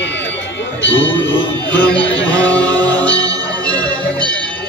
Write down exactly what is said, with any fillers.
Guru Brahma